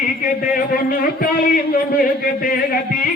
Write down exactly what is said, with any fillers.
கேட்டே ஒன்னு தாலியும் கொண்டு கேட்டே கட்டி